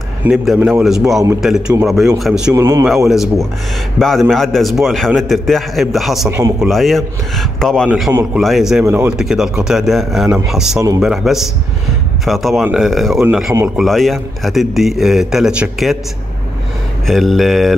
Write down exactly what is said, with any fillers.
نبدا من اول اسبوع او من ثالث يوم رابع يوم خامس يوم، المهم اول اسبوع. بعد ما يعدي اسبوع الحيوانات ترتاح، ابدا حصن حمى قلعيه. طبعا الحمى القلعيه زي ما انا قلت كده، القطيع ده انا محصنه امبارح بس. فطبعا قلنا الحمى القلعيه هتدي ثلاث شكات.